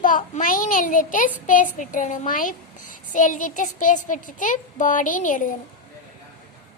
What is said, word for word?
இப்போ மைன்னு எழுதிட்டு ஸ்பேஸ் விட்டுறணும். மை எழுதிட்டு ஸ்பேஸ் விட்டுட்டு பாடின்னு எழுதணும்.